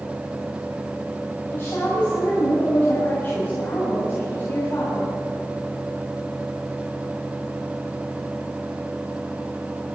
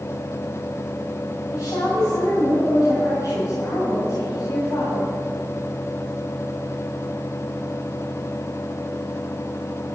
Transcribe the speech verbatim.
Shall we summon new image of our choose now, or will take you to your father?